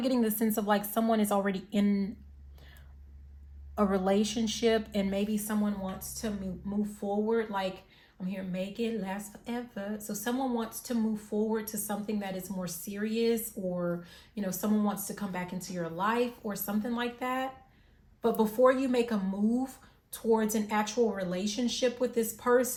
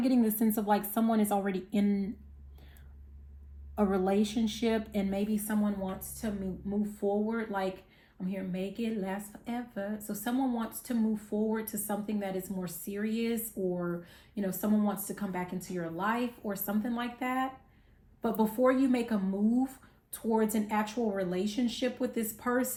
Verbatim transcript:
getting the sense of like someone is already in a relationship and maybe someone wants to move, move forward. Like I'm here, make it last forever. So someone wants to move forward to something that is more serious, or, you know, someone wants to come back into your life or something like that. But before you make a move towards an actual relationship with this person,